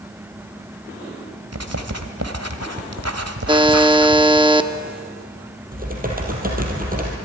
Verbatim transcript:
(no speech)